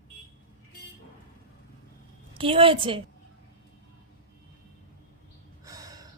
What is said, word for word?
কি হয়েছে?